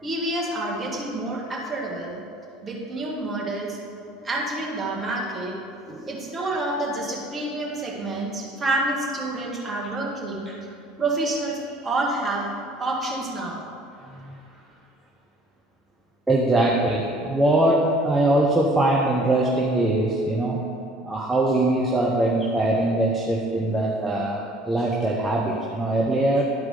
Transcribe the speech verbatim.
E Vs are getting more affordable with new models entering the market. It's no longer just a premium segment. Families, students, and working professionals all have options now. Exactly. What I also find interesting is, you know, uh, how E Vs are inspiring that shift in that uh, lifestyle habits. You know, earlier